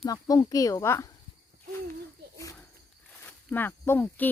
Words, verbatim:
หมักป้งกิ่วปะหมักป้งกิ่ว